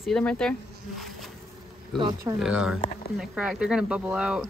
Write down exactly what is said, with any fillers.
See them right there? Ooh, all turned they are. And they crack. They're gonna bubble out.